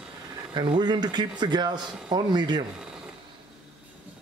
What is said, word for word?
And we're going to keep the gas on medium.